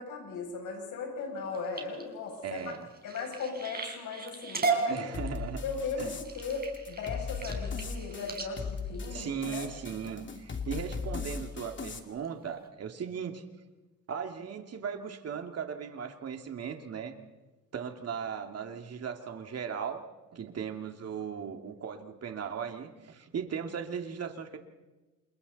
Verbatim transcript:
cabeça, mas o seu é penal, é, nossa, é, é, mais, é mais complexo, mas assim, eu vejo ter brechas ali, adiante de Sim, né? sim. E respondendo tua pergunta, é o seguinte, a gente vai buscando cada vez mais conhecimento, né? Tanto na, na legislação geral, que temos o, o Código Penal aí, e temos as legislações que